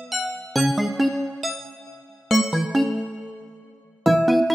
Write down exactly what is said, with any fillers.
(no speech)